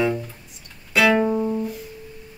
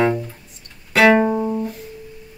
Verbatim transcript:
(no speech)